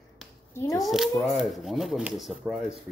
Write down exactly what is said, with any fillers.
You know what it is? It's a surprise. One of them's a surprise for you.